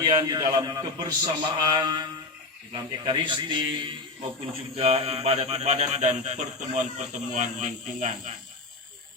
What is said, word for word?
di dalam kebersamaan, dalam ekaristi maupun juga ibadat-ibadat dan pertemuan-pertemuan lingkungan.